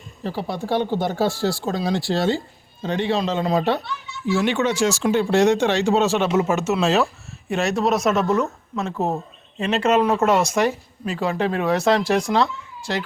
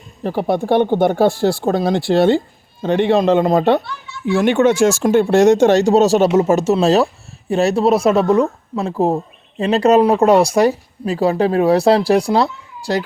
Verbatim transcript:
ఈ యొక్క పథకాలకు దరఖాస్తు చేసుకోవడం కానీ చేయాలి, రెడీగా ఉండాలన్నమాట. ఇవన్నీ కూడా చేసుకుంటే ఇప్పుడు ఏదైతే రైతు భరోసా డబ్బులు పడుతున్నాయో ఈ రైతు భరోసా డబ్బులు మనకు ఎన్ని ఎకరాలున్నా కూడా వస్తాయి మీకు. అంటే మీరు వ్యవసాయం చేసినా చేయక